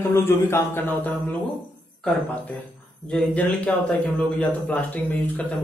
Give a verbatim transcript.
हम लोग जो भी काम करना होता है हम लोग कर पाते हैं। जनरली क्या होता है कि हम लोग या तो प्लास्टरिंग में यूज करते हैं